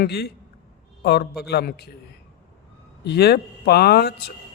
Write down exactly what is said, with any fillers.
और बगलामुखी, ये पांच